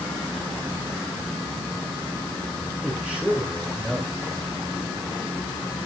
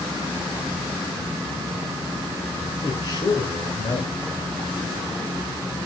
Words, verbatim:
It should have, no.